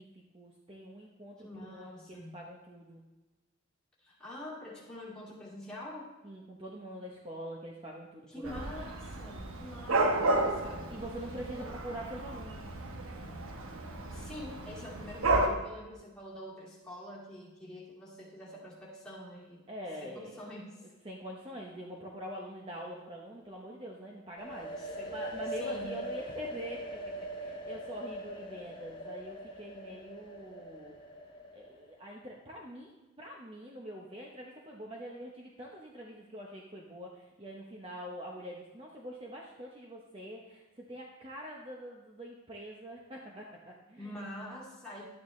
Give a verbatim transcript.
tem um Que encontro todo ano que massa. eles pagam tudo. Ah, pra, tipo, um encontro presencial? Sim, com todo mundo da escola, que eles pagam tudo Que por ano. massa, que massa, que E massa. você não precisa procurar sozinho. Sim, esse é o primeiro ponto. Eu lembro que você falou da outra escola que queria que você fizesse a prospecção, né? E sem É, condições. sem condições. Eu vou procurar o aluno e dar aula pro aluno, pelo amor de Deus, né? Me paga mais. Mas, mas mesmo assim eu não ia Sim. querer. Eu sou horrível em vendas. Aí eu fiquei meio. eh, A entre... Pra mim, pra mim, no meu ver, a entrevista foi boa, mas eu eu tive tantas entrevistas que eu achei que foi boa, e aí no final a mulher disse, nossa, eu gostei bastante de você, você tem a cara da, da, da empresa. Mas sai